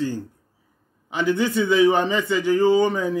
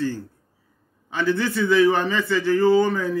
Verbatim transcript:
And this is your message, you women.